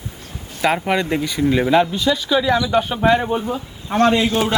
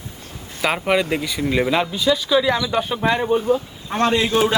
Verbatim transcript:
তারপরে দেখে শুনে নেবেন। আর বিশেষ করে আমি দর্শক ভাইরা বলবো, আমার এই গরুটা